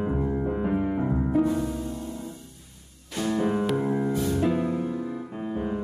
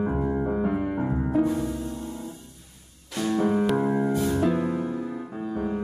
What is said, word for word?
(no speech)